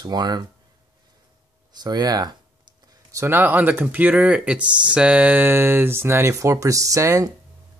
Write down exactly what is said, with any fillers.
warm. So yeah. So now on the computer it says ninety-four percent.